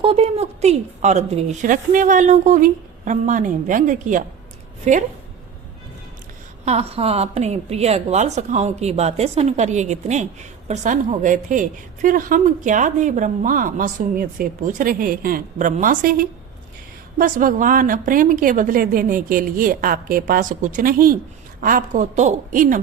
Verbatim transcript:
को भी मुक्ति और द्वेष रखने वालों को भी। ब्रह्मा ने व्यंग किया। फिर हाँ हाँ अपने प्रिय ग्वाल सखाओं की बातें सुनकर ये कितने प्रसन्न हो गए थे। फिर हम क्या दे ब्रह्मा मासूमियत से पूछ रहे हैं। ब्रह्मा से ही बस भगवान प्रेम के बदले देने के लिए आपके पास कुछ नहीं, आपको तो इन